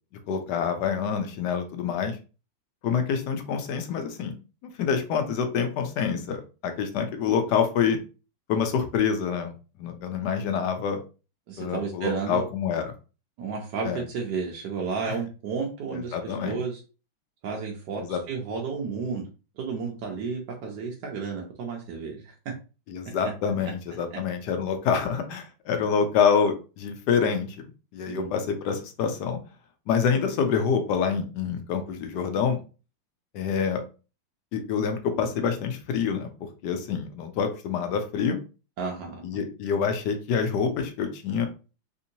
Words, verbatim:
de colocar Havaiana, chinelo e tudo mais, foi uma questão de consciência, mas assim, no fim das contas eu tenho consciência. A questão é que o local foi foi uma surpresa, né, eu não eu não imaginava, Você hã, estava o local esperando como era. uma fábrica É, de cerveja, chegou lá, é um ponto onde as exatamente, pessoas fazem fotos exa que rodam o mundo. Todo mundo tá ali para fazer Instagram, né, para tomar cerveja. exatamente, exatamente, era um local era um local diferente, e aí eu Sim. passei por essa situação. Mas ainda sobre roupa, lá em em Campos do Jordão, eh, e eu lembro que eu passei bastante frio, né, porque, assim, eu não estou acostumado a frio, Aham. e e eu achei que as roupas que eu tinha